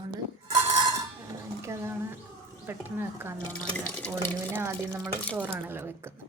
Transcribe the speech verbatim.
അതുകൊണ്ട് എനിക്കതാണ് പെട്ടെന്ന് വെക്കാൻ തോന്നുന്നത്. ഒളിവിന് ആദ്യം നമ്മൾ ചോറാണല്ലോ വെക്കുന്നത്.